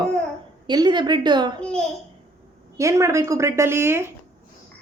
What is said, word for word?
ಎಲ್ಲಿದೆ ಬ್ರೆಡ್? ಏನು ಮಾಡಬೇಕು ಬ್ರೆಡ್ಡಲ್ಲಿ?